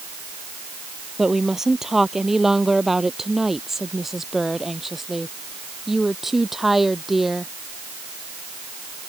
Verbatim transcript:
"But we mustn't talk any longer about it tonight," said Missus Bird anxiously. "You are too tired, dear."